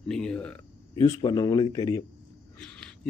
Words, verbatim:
நீங்கள் யூஸ் பண்ணவங்களுக்கு தெரியும்.